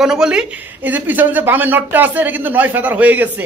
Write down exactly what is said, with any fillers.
বলি এই যে পিছনে যে বামের নটটা আছে এটা কিন্তু নয় ফেদার হয়ে গেছে।